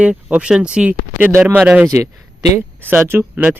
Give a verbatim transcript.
Option C તે દરમાં રહે છે તે સાચું નથી।